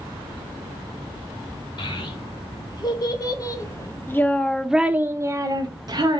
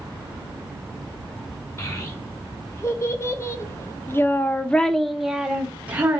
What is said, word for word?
You're running out of time.